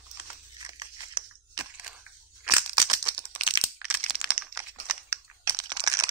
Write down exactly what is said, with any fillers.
(no speech)